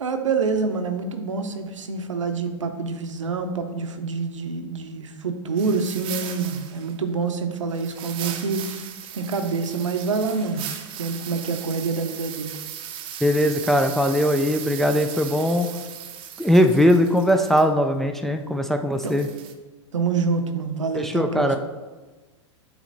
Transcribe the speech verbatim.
Ah, beleza, mano. É muito bom sempre, assim, falar de papo de visão, papo de, fu- de, de, de futuro, assim, né, mano? É muito bom sempre falar isso com alguém que tem cabeça. Mas vai lá, mano. Entendo como é que é a correria da vida dele. Beleza, cara. Valeu aí. Obrigado aí. Foi bom revê-lo e conversá-lo novamente, né? Conversar com Então, você. tamo junto, mano. Valeu, até a Fechou, próxima. cara.